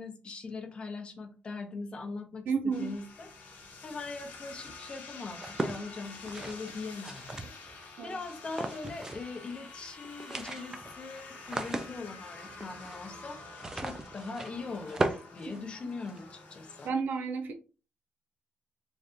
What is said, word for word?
bir şeyleri paylaşmak, derdimizi anlatmak istediğimizde hemen yaklaşıp şey yapamazdık. Ya hocam sana öyle diyemem. Biraz daha böyle e, iletişim becerisi, kuvvetli olan öğretmenler olsa çok daha iyi olur diye düşünüyorum açıkçası. Ben de aynı fikir.